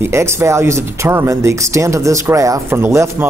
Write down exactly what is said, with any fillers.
The x values that determine the extent of this graph from the leftmost